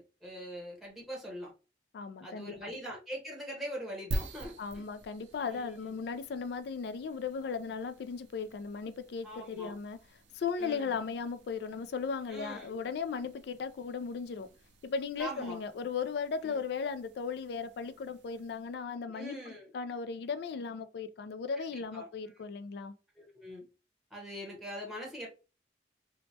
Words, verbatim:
அ கண்டிப்பா சொல்லலாம். ஆமா, அது ஒரு கண்டிப்பா. வழிதான். கேட்கிறதுங்கிறதே ஒரு வழிதான். ஆமா. கண்டிப்பா. அதான் ம். நம்ம முன்னாடி சொன்ன மாதிரி நெறைய உறவுகள் அதனால பிரிஞ்சு போயிருக்கு. அந்த மன்னிப்பு கேட்க ஆமா. தெரியாம, சூழ்நிலைகள் ம். அமையாம போயிரும். நம்ம சொல்லுவாங்க இல்லையா? ம். உடனே மன்னிப்பு கேட்டா கூட முடிஞ்சிரும். இப்ப நீங்களே ஆமா. சொன்னீங்க. ஒரு 1 வருடத்துல ம். ஒரு வேள அந்த தோழி வேற பள்ளிக்கூடம் போயிருந்தாங்கன்னா, அந்த ம். மன்னிப்புக்கான ஒரு இடமே இல்லாம போயிருக்கும். அந்த உறவே கண்டிப்பா. இல்லாம போயிருக்கும் இல்லைங்களா? ம். ம். அது எனக்கு அது மனசு